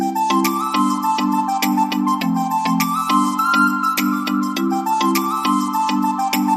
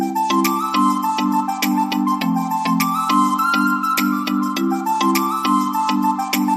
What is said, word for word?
(no speech)